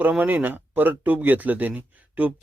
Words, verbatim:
त्याचप्रमाणे ना परत ट्यूब घेतलं त्यांनी. ट्यूब